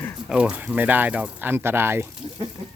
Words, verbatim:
โอ้ไม่ได้ดอกอันตราย